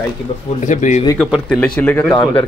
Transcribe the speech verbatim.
अच्छा, ब्रेवरी के ऊपर तिल्ले शिल्ले का काम करके